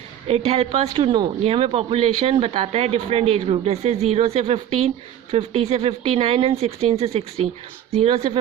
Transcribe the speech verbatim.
It help us to know, ये हमें population बताता है डिफरेंट एज ग्रुप, जैसे ज़ीरो से फिफ्टीन, फिफ्टी से फिफ्टी नाइन एंड सिक्सटीन से सिक्सटी। ज़ीरो से